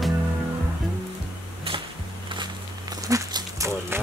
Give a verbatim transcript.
Hola.